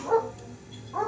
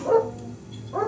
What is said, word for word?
(no speech)